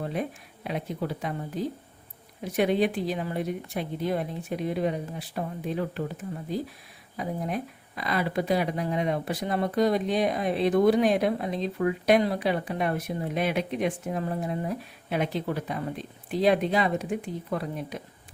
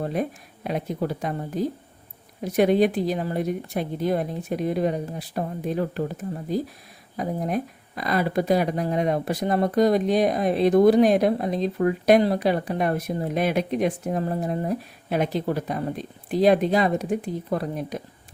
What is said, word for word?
പോലെ ഇളക്കി കൊടുത്താൽ മതി. ഒരു ചെറിയ തീ, നമ്മളൊരു ചകിരിയോ അല്ലെങ്കിൽ ചെറിയൊരു വിറക് കഷ്ണമോ എന്തെങ്കിലും ഇട്ട് കൊടുത്താൽ മതി. അതിങ്ങനെ അടുപ്പത്ത് കിടന്ന് അങ്ങനെ ഇതാവും. പക്ഷെ നമുക്ക് വലിയ ഏതോ ഒരു നേരം അല്ലെങ്കിൽ ഫുൾ ടൈം നമുക്ക് ഇളക്കേണ്ട ആവശ്യമൊന്നുമില്ല. ഇടയ്ക്ക് ജസ്റ്റ് നമ്മളിങ്ങനെ ഒന്ന് ഇളക്കി കൊടുത്താൽ മതി. തീ അധികം ആവരുത്, തീ കുറഞ്ഞിട്ട്.